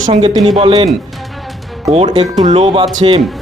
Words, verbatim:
সঙ্গে তিনি বলেন, ওর একটু লোভ আছে,